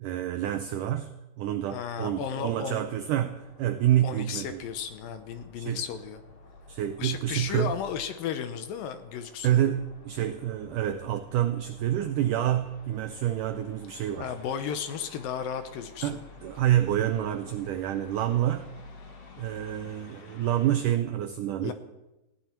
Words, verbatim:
e, lensi var. Onun da Ha, onu on çarpıyorsun. Ha, evet, binlik on x büyütmeli. yapıyorsun. Ha, bin, bin Şey, x oluyor. şey Işık ışık düşüyor kır. ama ışık veriyorsunuz değil mi? Evet, Gözüksün. evet, şey e, evet, alttan ışık veriyoruz. Bir de yağ, imersiyon yağ dediğimiz bir şey var. Ha, boyuyorsunuz ki daha rahat Ha, gözüksün. hayır, boyanın haricinde yani lamla e, lamla şeyin arasında, La-